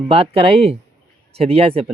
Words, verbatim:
बात कराई छदिया से।